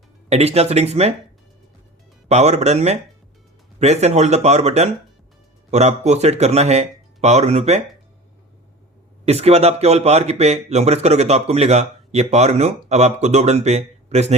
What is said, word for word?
Additional settings में power button में press and hold the power button और आपको सेट करना है पावर मेनू पे। इसके बाद आप केवल पावर की पे लॉन्ग प्रेस करोगे तो आपको मिलेगा ये पावर मेनू। अब आपको दो बटन पे प्रेस नहीं